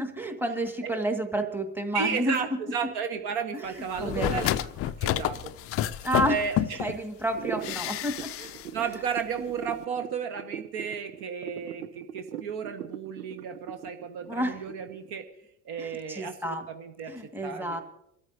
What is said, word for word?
Quando esci con lei soprattutto Sì, immagino. esatto, esatto. Lei mi guarda e mi fa: "Il cavallo dove Vabbè. l'ha visto?" Esatto. Ah, Eh okay, quindi proprio no. No, c guarda abbiamo un rapporto veramente che che che sfiora il bullying, però sai quando tra Ah. migliori amiche è Ci sta. assolutamente accettabile. Esa